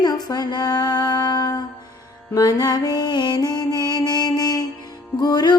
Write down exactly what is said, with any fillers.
ಫಲ ಮನವೇ ನೆನೆ ನೆನೆ ಗುರು